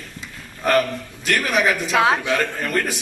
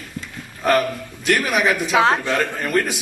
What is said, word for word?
Um, Dave and I got to talking about it, and we decided